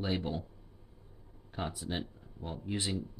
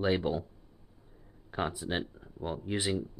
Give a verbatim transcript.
label consonant, well, using